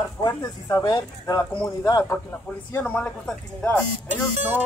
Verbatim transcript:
fuertes y saber de la comunidad, porque la policía nomás le gusta intimidar. Ellos no